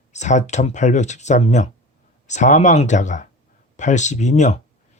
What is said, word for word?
사천팔백십삼 명, 사망자가 팔십이 명,